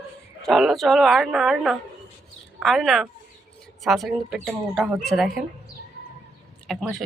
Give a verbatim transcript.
চলো চলো, আর না আর না আর না। সালসা কিন্তু পেটটা মোটা হচ্ছে, দেখেন এক মাস